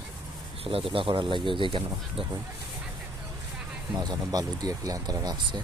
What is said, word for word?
খেলাধুলা করার লাগিও যে কেন দেখো মাঝখানে বালু দিয়ে প্ল্যান তারা রাখছে।